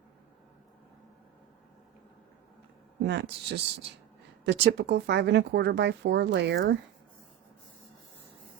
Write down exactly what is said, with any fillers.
And that's just the typical five and a quarter by four layer.